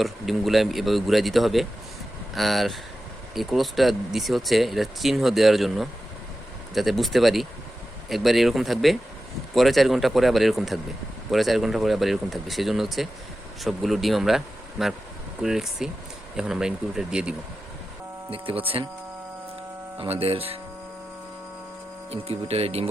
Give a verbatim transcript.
ডিমগুলো এভাবে ঘুরাই দিতে হবে। আর এই ক্লোজটা দিছি হচ্ছে এটা চিহ্ন দেওয়ার জন্য, যাতে বুঝতে পারি। একবার এরকম থাকবে, পরে চার ঘন্টা পরে আবার এরকম থাকবে, পরে চার ঘন্টা পরে আবার এরকম থাকবে। সেই জন্য হচ্ছে সবগুলো ডিম আমরা মার্ক করে রেখেছি। এখন আমরা ইনকিউবেটর দিয়ে দিব। দেখতে পাচ্ছেন আমাদের ইনকিউবেটরে ডিম